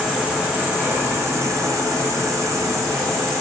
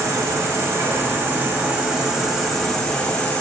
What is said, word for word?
(no speech)